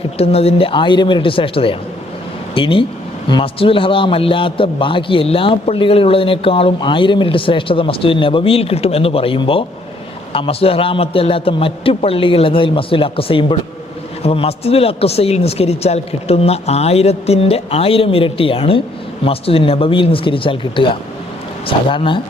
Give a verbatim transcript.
കിട്ടുന്നതിൻ്റെ ആയിരം ഇരട്ടി ശ്രേഷ്ഠതയാണ്. ഇനി മസ്ജിദുൽ ഹറാം അല്ലാത്ത ബാക്കി എല്ലാ പള്ളികളിലുള്ളതിനേക്കാളും ആയിരം ഇരട്ടി ശ്രേഷ്ഠത മസ്ജിദുൽ നബവിയിൽ കിട്ടും എന്ന് പറയുമ്പോൾ ആ മസ്ജിദുൽ ഹറാമത്തെ അല്ലാത്ത മറ്റു പള്ളികൾ എന്നതിൽ മസ്ജിദുൽ അഖ്സയും പെടും. അപ്പോൾ മസ്ജിദുൽ അഖ്സയിൽ നിസ്കരിച്ചാൽ കിട്ടുന്ന ആയിരത്തിൻ്റെ ആയിരം ഇരട്ടിയാണ് മസ്ജിദുൽ നബവിയിൽ നിസ്കരിച്ചാൽ കിട്ടുക. സാധാരണ